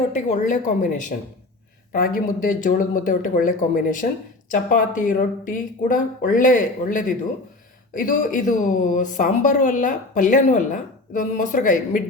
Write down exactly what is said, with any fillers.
ಒಟ್ಟಿಗೆ ಒಳ್ಳೆ ಕಾಂಬಿನೇಷನ್, ರಾಗಿ ಮುದ್ದೆ ಜೋಳದ ಮುದ್ದೆ ಒಟ್ಟಿಗೆ ಒಳ್ಳೆ ಕಾಂಬಿನೇಷನ್. ಚಪಾತಿ ರೊಟ್ಟಿ ಕೂಡ ಒಳ್ಳೆ ಒಳ್ಳೆಯದಿದು. ಇದು ಇದು ಸಾಂಬಾರು ಅಲ್ಲ, ಪಲ್ಯನೂ ಅಲ್ಲ, ಇದೊಂದು ಮೊಸರುಗಾಯಿ ಮಿಡ್